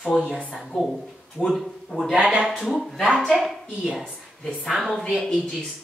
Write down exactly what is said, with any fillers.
four years ago would, would add up to thirty years. The sum of their ages